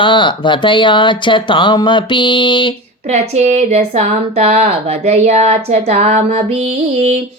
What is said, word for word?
वदया च तामपि प्रचेदसां तावदया च तामपि